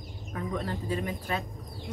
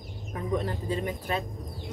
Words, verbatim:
kan buat nanti jadi mencret.